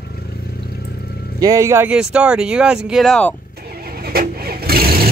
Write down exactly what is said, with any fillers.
Yeah, you gotta get started. You guys can get out.